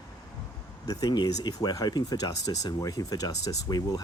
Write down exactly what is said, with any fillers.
The thing is, if we're hoping for justice and working for justice, we will